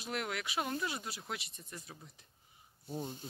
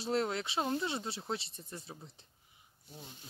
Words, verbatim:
Можливо, якщо вам дуже-дуже хочеться це зробити. О,